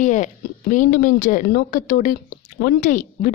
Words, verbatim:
வேண்டுமென்ற நோக்கத்தோடு ஒன்றை